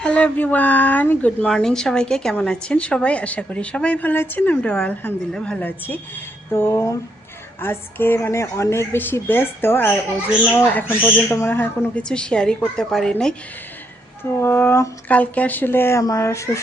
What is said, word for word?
Hello everyone, good morning সবাইকে। কেমন আছেন সবাই? আশা করি সবাই ভালো আছেন। আমরাও আলহামদুলিল্লাহ ভালো আছি। তো আজকে মানে অনেক বেশি ব্যস্ত, আর ওই জন্য এখন পর্যন্ত মনে হয় কোনো কিছু শেয়ারই করতে পারি নাই। তো কালকে আসলে আমার